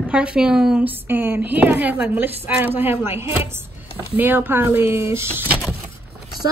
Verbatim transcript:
perfumes. And here I have like malicious items. I have like hats, nail polish,